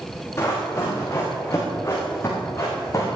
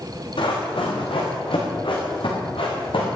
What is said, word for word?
(no speech)